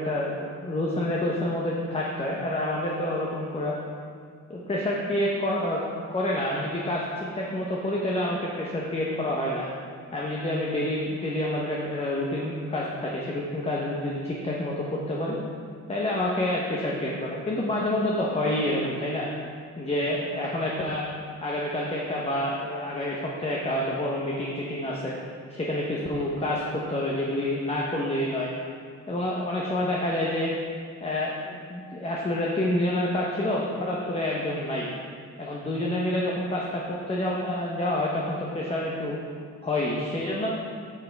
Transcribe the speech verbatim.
একটা rules and রেগুলেশনের মধ্যে থাকতে হয়, আর আমাদের তো ওরকম করে প্রেশার ক্রিয়েট করে না। আমি যদি কাজ ঠিকঠাক মতো করি তাহলে আমাকে প্রেশার ক্রিয়েট করা হয় না। আমি যদি আমি ডেলি ডেলি আমাদের একটা রুটিন কাজ থাকে, সেই রুটিন কাজ যদি ঠিকঠাক মতো করতে পারি তাহলে আমাকে প্রেশার ক্রিয়েট করে। কিন্তু মাঝে মধ্যে তো হয়ই এরকম, তাই না? যে এখন একটা আগামীকালকে একটা বা আগামী সপ্তাহে একটা হয়তো বড় মিটিং টিটিং আছে, সেখানে কিছু কাজ করতে হবে যেগুলি না করলেই নয়। এবং অনেক সময় দেখা যায় যে আসলে তিন জনের কাজ ছিল, হঠাৎ করে একজন নাই, এখন দুইজনে মিলে যখন কাজটা করতে যাওয়া যাওয়া হয় তখন তো প্রেশার একটু হয়। সেই জন্য